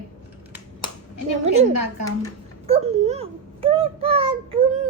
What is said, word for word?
ഇനി നമുക്ക് എന്താക്കാം?